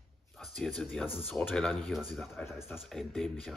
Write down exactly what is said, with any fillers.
Hast du jetzt die ganzen Swordtail nicht, dass sie sagt, Alter, ist das ein dämlicher